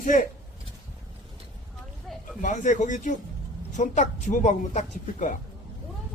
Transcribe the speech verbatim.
만세. 만세. 만세. 거기 쭉 손 딱 집어박으면 딱 집힐 거야.